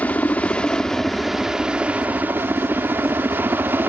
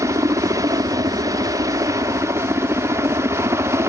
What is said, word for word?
(no speech)